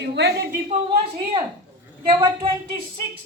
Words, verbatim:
When the depot was here, there were twenty-six